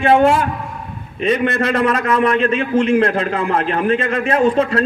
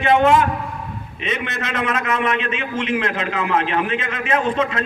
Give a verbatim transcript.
क्या हुआ, एक मेथड हमारा काम आ गया, देखिए कूलिंग मेथड काम आ गया। हमने क्या कर दिया, उसको ठंडा